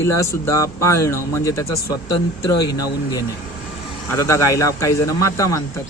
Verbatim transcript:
गाईला सुद्धा पाळणं म्हणजे त्याचा स्वतंत्र हिणावून घेणे. आता त्या गाईला काही जण माता मानतात,